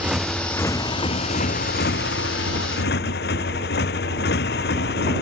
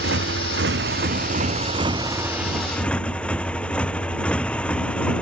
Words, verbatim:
(no speech)